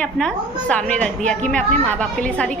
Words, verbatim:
अपना सामने रख दिया कि मैं अपने माँ बाप के लिए साड़ी